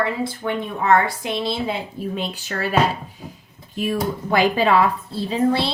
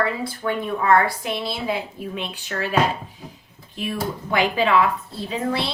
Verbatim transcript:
important when you are staining that you make sure that you wipe it off evenly.